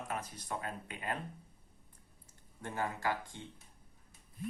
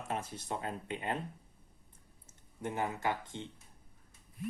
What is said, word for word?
transistor N P N dengan kaki